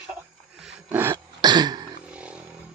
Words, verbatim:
(no speech)